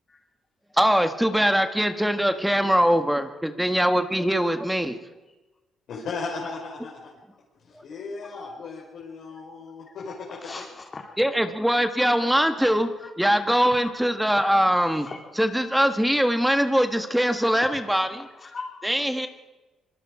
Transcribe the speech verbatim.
Oh, it's too bad I can't turn the camera over, because then y'all would be here with me. Yeah, go ahead, put it on. Yeah, if well, if y'all want to, y'all go into the um. Since it's us here, we might as well just cancel everybody. They ain't here.